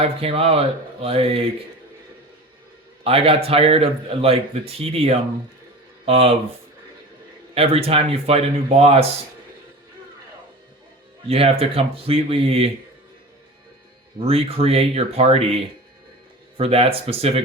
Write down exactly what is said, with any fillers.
five came out, like, I got tired of, like, the tedium of every time you fight a new boss, you have to completely recreate your party for that specific